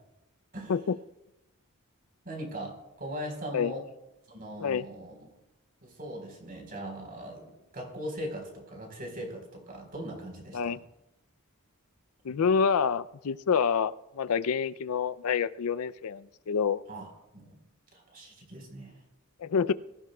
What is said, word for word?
何か小林さんはい。も、そはい。の、そうですね。じゃあ、学校生活とか学生生活とか、どんな感じでしはい。た？自分は、実は、まだ現役の大学よねん生なんですけど、ああ、もう楽しい時期ですね。